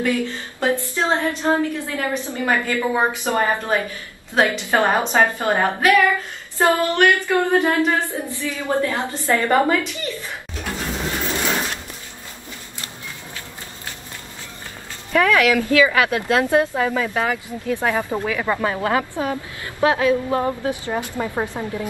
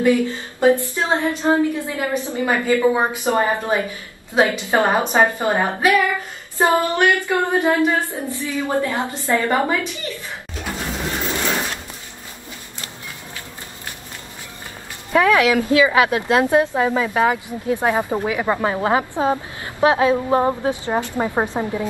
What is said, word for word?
but still ahead of time because they never sent me my paperwork, so I have to like like to fill out, so I have to fill it out there. So let's go to the dentist and see what they have to say about my teeth. Okay, I am here at the dentist. I have my bag just in case I have to wait. I brought my laptop, but I love this dress. It's my first time getting